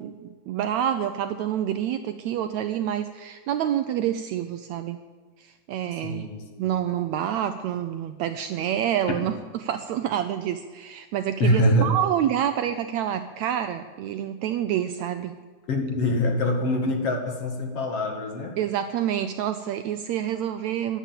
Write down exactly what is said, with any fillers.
brava, eu acabo dando um grito aqui, outro ali, mas nada muito agressivo, sabe. Eh, Sim, sim. não não bato, não não pego chinelo, não não faço nada disso. Mas eu queria só olhar para ele com aquela cara e ele entender, sabe. Entendi, aquela comunicação sem palavras, né. Exatamente. Nossa, isso ia resolver